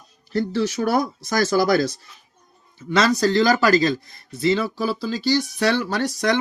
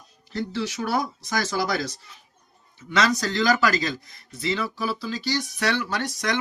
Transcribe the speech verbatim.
কিন্তু সুড়ো সাইসলা ভাইরাস নন cellular particle জিনকলতনিকি sell মানে sell